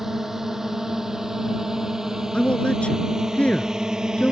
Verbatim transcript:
I won't let you. Here, don't